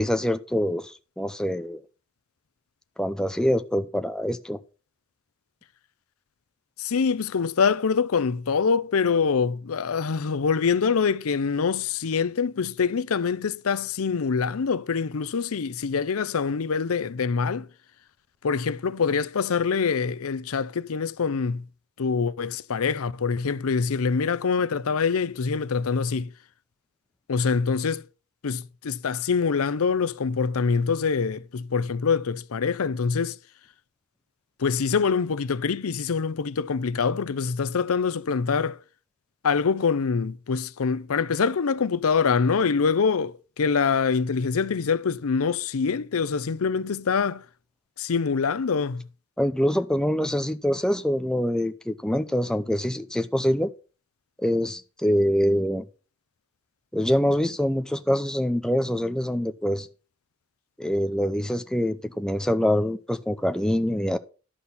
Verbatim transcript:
quizás ciertos, no sé, fantasías pues para esto. Sí, pues como está de acuerdo con todo, pero ah, volviendo a lo de que no sienten, pues técnicamente está simulando, pero incluso si, si ya llegas a un nivel de, de mal, por ejemplo, podrías pasarle el chat que tienes con tu expareja, por ejemplo, y decirle, mira cómo me trataba ella y tú sígueme tratando así. O sea, entonces, pues te estás simulando los comportamientos de, pues, por ejemplo, de tu expareja. Entonces, pues sí se vuelve un poquito creepy, sí se vuelve un poquito complicado porque pues estás tratando de suplantar algo con, pues, con, para empezar con una computadora, ¿no? Y luego que la inteligencia artificial, pues, no siente, o sea, simplemente está simulando. O incluso pues no necesitas eso, lo de que comentas, aunque sí, sí es posible. Este, pues ya hemos visto muchos casos en redes sociales donde pues eh, le dices que te comienza a hablar pues con cariño y